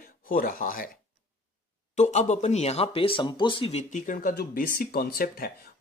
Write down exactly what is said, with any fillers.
हो रहा है। तो अब अपन यहां पे संपोषी व्यक्तीकरण का जो बेसिक कॉन्सेप्ट है